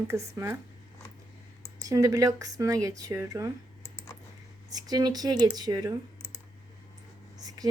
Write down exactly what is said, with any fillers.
kısmı. Şimdi blok kısmına geçiyorum. Screen ikiye geçiyorum. Screen